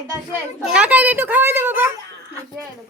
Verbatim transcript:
কাকা একটু খাওয়াই দে বাবা।